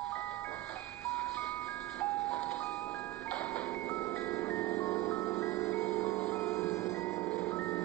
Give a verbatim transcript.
(no speech)